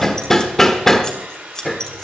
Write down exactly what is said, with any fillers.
(no speech)